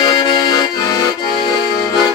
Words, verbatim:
(no speech)